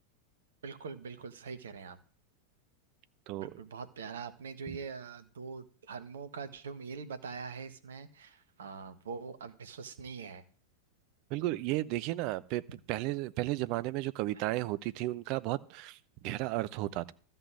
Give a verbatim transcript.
बिल्कुल बिल्कुल सही कह रहे हैं आप। तो बिल्कुल बहुत प्यारा आपने जो ये अ, दो धर्मों का जो मेल बताया है इसमें, अ, वो अविश्वसनीय है। बिल्कुल, ये देखिए ना, पे, पे- पहले पहले जमाने में जो कविताएं होती थी उनका बहुत गहरा अर्थ होता था।